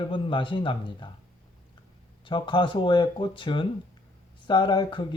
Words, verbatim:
얇은 맛이 납니다. 저 가소의 꽃은 쌀알 크기